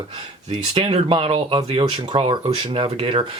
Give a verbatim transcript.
The standard model of the Ocean Crawler Ocean Navigator